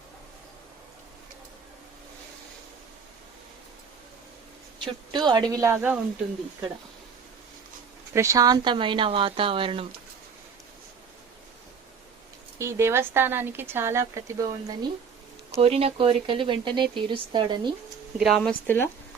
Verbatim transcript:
చుట్టూ అడవిలాగా ఉంటుంది. ఇక్కడ ప్రశాంతమైన వాతావరణం. ఈ దేవస్థానానికి చాలా ప్రతిభ ఉందని, కోరిన కోరికలు వెంటనే తీరుస్తాడని గ్రామస్తుల